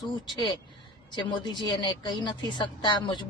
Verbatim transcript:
શું છે જે મોદીજી એને કહી નથી શકતા, મજબૂત